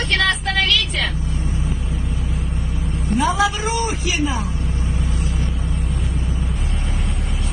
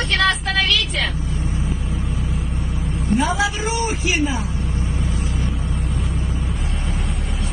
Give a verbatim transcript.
Остановите! На Лаврухина!